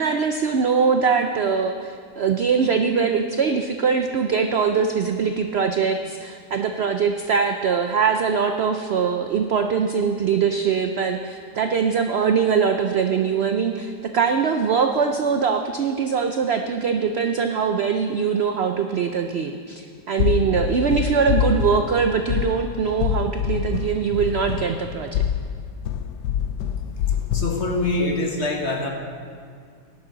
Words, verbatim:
unless you know that uh, uh, game very well, it's very difficult to get all those visibility projects and the projects that uh, has a lot of uh, importance in leadership and that ends up earning a lot of revenue. I mean, the kind of work also, the opportunities also that you get depends on how well you know how to play the game. I mean, uh, even if you're a good worker but you don't know how to play the game, you will not get the project. So for me, it is like I have